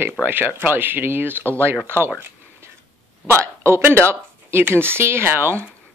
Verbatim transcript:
paintbrush. I probably should have used a lighter color. But opened up, you can see how